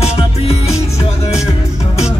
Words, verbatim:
(no speech)